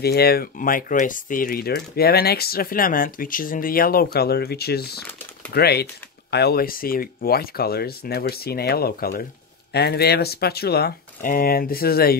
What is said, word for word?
We have micro S D reader. We have an extra filament which is in the yellow color, which is great. I always see white colors, never seen a yellow color. And we have a spatula, and this is a